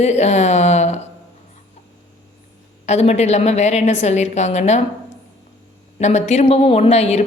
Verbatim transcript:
அது மட்டும் இல்லாமல் வேறு என்ன சொல்லியிருக்காங்கன்னா, நம்ம திரும்பவும் ஒன்றா இருப்போம்.